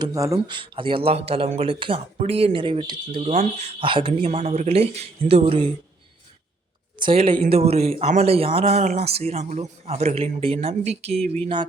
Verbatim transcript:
இருந்தாலும் அதை அல்லாஹ் தஆலா உங்களுக்கு அப்படியே நிறைவேற்றி தந்து விடுவான். ஆக கண்ணியமானவர்களே, இந்த ஒரு செயலை, இந்த ஒரு அமலை யாரெல்லாம் செய்கிறாங்களோ அவர்களினுடைய நம்பிக்கையை வீணாக்க